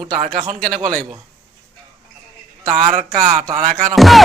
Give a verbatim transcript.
মোৰ তাৰকাখন কেনেকুৱা লাগিব? তাৰকা তাৰকা নহয়